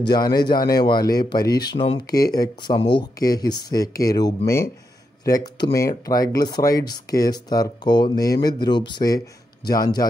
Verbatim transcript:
जाने जाने वाले परीक्षणों के एक समूह के हिस्से के रूप में रक्त में ट्राइग्लिसराइड्स के स्तर को नियमित रूप से जांचा